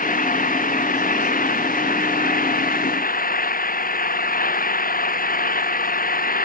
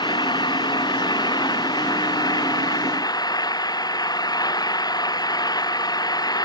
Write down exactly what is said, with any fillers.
(no speech)